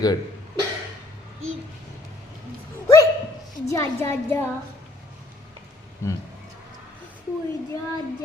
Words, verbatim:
Good. Ja ja ja. Hmm.